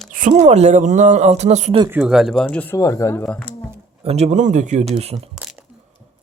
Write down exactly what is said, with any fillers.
Su mu var Lara? Bunun altına su döküyor galiba. Önce su var galiba. Önce bunu mu döküyor diyorsun?